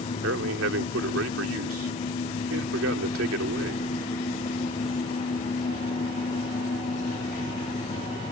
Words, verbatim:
apparently having put it ready for use, he had forgotten to take it away.